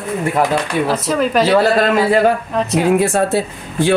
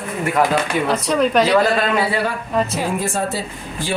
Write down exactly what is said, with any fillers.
दिखाता हूँ। अच्छा भाई, पहले ये वाला कलर मिल जाएगा ग्रीन के साथ है। ये